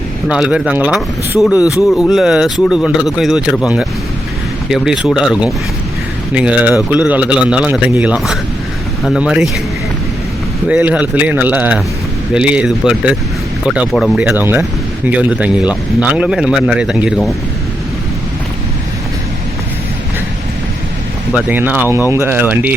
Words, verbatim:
நாலு பேர் தங்கலாம். சூடு சூடு உள்ளே சூடு பண்ணுறதுக்கும் இது வச்சுருப்பாங்க, எப்படி சூடாக இருக்கும். நீங்கள் குளிர்காலத்தில் வந்தாலும் அங்கே தங்கிக்கலாம். அந்த மாதிரி வெயில் காலத்துலேயும் நல்லா வெளியே இது போட்டு கோட்டா போட முடியாதவங்க இங்கே வந்து தங்கிக்கலாம். நாங்களுமே இந்த மாதிரி நிறைய தங்கியிருக்கோம். பார்த்திங்கன்னா அவங்கவுங்க வண்டி